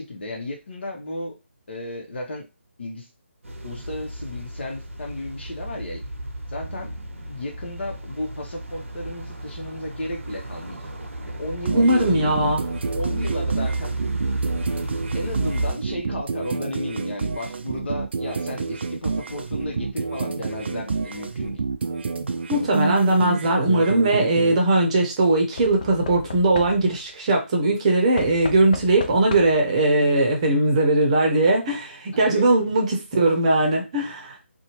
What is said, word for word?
şekilde yani yakında bu e, zaten ilgis, uluslararası bilgisayar sistem gibi bir şey de var ya, zaten yakında bu pasaportlarımızı taşımamıza gerek bile kalmayacak. Umarım ya. on yıllarda zaten en azından şey kalkar, ondan eminim yani. Bak burada ya sen eski pasaportunu da getir falan demezler. Muhtemelen demezler umarım ve e, daha önce işte o iki yıllık pasaportumda olan giriş çıkış yaptığım ülkeleri e, görüntüleyip ona göre e, efendimize verirler diye gerçekten ummak istiyorum yani.